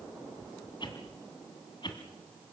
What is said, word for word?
(no speech)